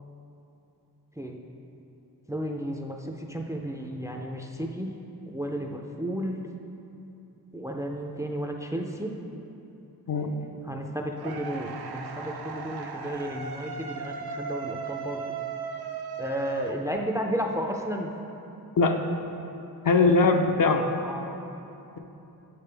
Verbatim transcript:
اوكي. دوري انجليزي وما كسبش تشامبيونز ليج، يعني مش سيتي ولا ليفربول ولا مين تاني ولا تشيلسي. هنستبعد كل دول هنستبعد كل دول في الدوري اليونايتد. اليونايتد خد دوري الابطال برضه. آه اللعيب بتاعك بيلعب في ارسنال؟ لا. هل اللاعب بتاعه